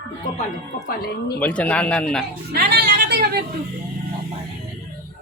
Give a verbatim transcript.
কপালে কপালে বলছে না না না না না লাগাতেই হবে একটু